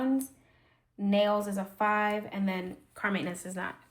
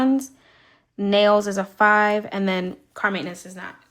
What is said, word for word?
nails is a five, and then car maintenance is not